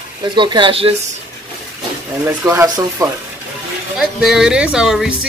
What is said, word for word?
Let's go cash this and let's go have some fun. Right, there it is, our receipt.